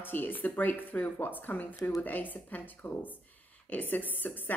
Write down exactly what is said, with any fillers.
It's the breakthrough of what's coming through with the Ace of Pentacles. It's a success.